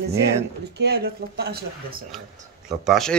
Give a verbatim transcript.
زين الكيلو ثلاثة عشر وحدة سعرت ثلاثة عشر.